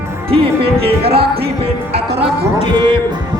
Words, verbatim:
ที่เป็นเอกลักษณ์ที่เป็นอัตลักษณ์ของทีม